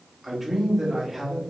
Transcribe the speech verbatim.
I dream that I haven't